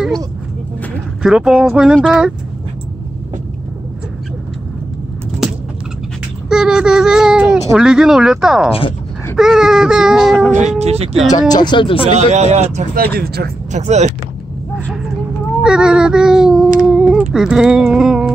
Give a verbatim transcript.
들어뻥하고 있는데. 띠리디디. 올리긴 올렸다. 띠리디디. 개새끼야. 작, 작살 좀 생각. 야야야 작살기 작, 작살. 띠리디디. 띠딩.